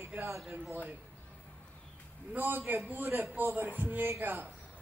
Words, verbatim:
Grade moj, noge bure povrh njega,